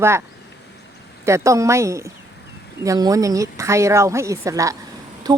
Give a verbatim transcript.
ว่าจะต้องไม่อย่างงู้นอย่างนี้ไทยเราให้อิสระ